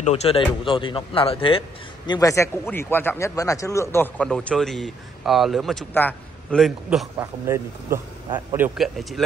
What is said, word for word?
Đồ chơi đầy đủ rồi thì nó cũng là lợi thế. Nhưng về xe cũ thì quan trọng nhất vẫn là chất lượng thôi. Còn đồ chơi thì uh, nếu mà chúng ta lên cũng được và không lên thì cũng được. Đấy, có điều kiện để chị lên.